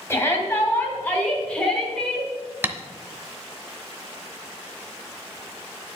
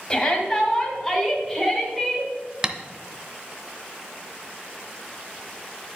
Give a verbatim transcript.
Can someone? Are you kidding me?